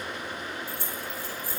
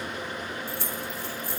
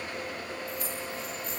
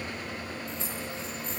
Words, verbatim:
(no speech)